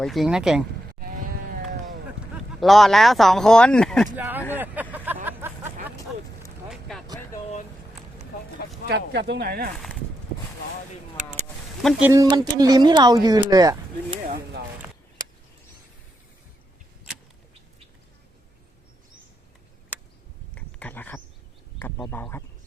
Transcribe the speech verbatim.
จริงนะเก่งรอดแล้วสองคนยางเลยทั้งสุดทั้งกัดไม่โดนกัดกัดตรงไหนเนี่ยล้อริมมามันกินมันกินริมที่เรายืนเลยอะริมนี้เหรอกัดแล้วครับกัดเบาๆครับ